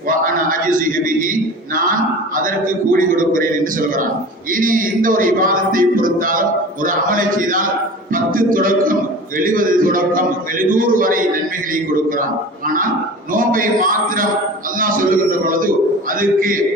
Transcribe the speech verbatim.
நான் அதற்கு கூலி கொடுக்கிறேன் என்று சொல்கிறான். இனி இந்த ஒரு இபாதத்தை பொறுத்தால் ஒரு அமலை செய்தால் பத்து தொடக்கம் எழுபது தொடக்கம் எழுநூறு வரை நன்மைகளை கொடுக்கிறான். ஆனால் நோன்பை மாத்திரம் அல்லாஹ் சொல்லுகின்ற பொழுது அதுக்கு